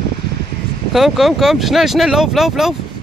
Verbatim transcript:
Komm, komm, komm, schnell, schnell, lauf, lauf, lauf.